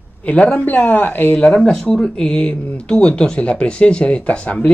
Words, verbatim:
La Rambla, eh, la Rambla Sur eh, tuvo entonces la presencia de esta asamblea